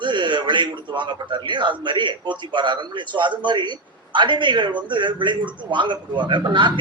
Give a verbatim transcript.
விலை கொடுத்து வாங்கப்பட்டார் இல்லையா, அது மாதிரி போத்திபார் அரண்மனை. ஸோ அது மாதிரி அடிமைகள் வந்து விலை கொடுத்து வாங்கப்படுவாங்க. இப்ப நாட்டில்